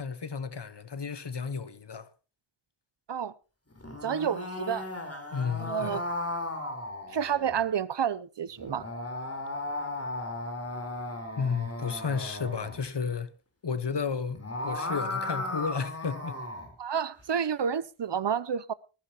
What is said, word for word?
但是非常的感人。它其实是讲友谊的。哦，讲友谊的，嗯，对，是 happy ending 快乐的结局吗？嗯，不算是吧，就是我觉得我室友都看哭了。啊，所以有人死了吗？最后？